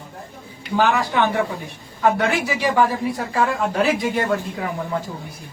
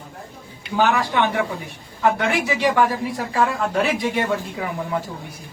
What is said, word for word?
મહારાષ્ટ્ર, આંધ્રપ્રદેશ આ દરેક જગ્યાએ ભાજપની સરકાર, આ દરેક જગ્યાએ વર્ગીકરણ અમલમાં છે ઓબીસી.